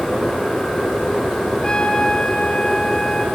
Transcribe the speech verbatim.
(no speech)